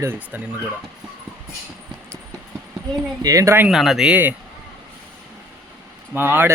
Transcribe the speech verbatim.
Video తీస్తాను నిన్ను కూడా. ఏం డ్రాయింగ్ నాన్నది? మా ఆడ